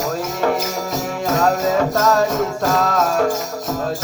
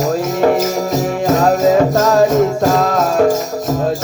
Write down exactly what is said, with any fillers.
આવે તારી સા